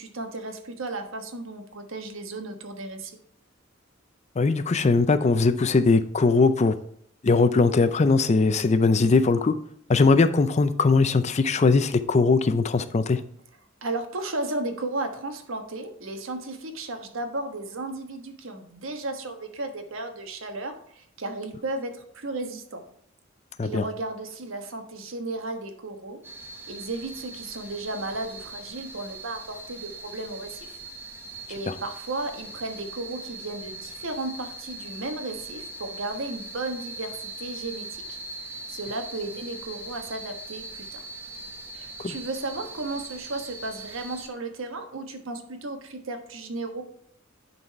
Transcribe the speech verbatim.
tu t'intéresses plutôt à la façon dont on protège les zones autour des récifs. Ah oui, du coup, je savais même pas qu'on faisait pousser des coraux pour les replanter après. Non, c'est c'est des bonnes idées pour le coup. Ah, j'aimerais bien comprendre comment les scientifiques choisissent les coraux qu'ils vont transplanter. Alors pour choisir des coraux à transplanter, les scientifiques cherchent d'abord des individus qui ont déjà survécu à des périodes de chaleur, car ils peuvent être plus résistants. Ah Ils bien. regardent aussi la santé générale des coraux. Ils évitent ceux qui sont déjà malades ou fragiles pour ne pas apporter de problème au récif. Et Super. parfois, ils prennent des coraux qui viennent de différentes parties du même récif pour garder une bonne diversité génétique. Cela peut aider les coraux à s'adapter plus tard. Cool. Tu veux savoir comment ce choix se passe vraiment sur le terrain ou tu penses plutôt aux critères plus généraux?